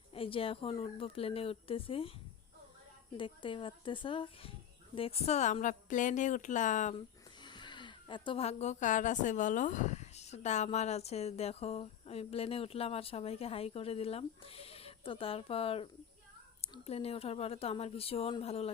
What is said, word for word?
এই যে এখন উঠবো, প্লেনে উঠতেছি, দেখতেই পাচ্তেছ। দেখছো আমরা প্লেনে উঠলাম। এত ভাগ্য কার আছে বলো, সেটা আমার আছে। দেখো আমি প্লেনে উঠলাম আর সবাইকে হাই করে দিলাম। তো তারপর প্লেনে ওঠার পরে তো আমার ভীষণ ভালো লাগে।